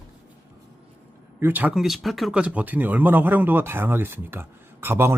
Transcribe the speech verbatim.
이 작은 게 십팔 킬로미터까지 버티니 얼마나 활용도가 다양하겠습니까? 가방을